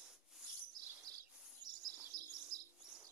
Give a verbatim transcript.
(no speech)